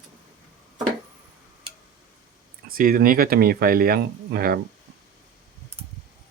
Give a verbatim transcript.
C ตัวนี้ก็จะมีไฟเลี้ยงนะครับ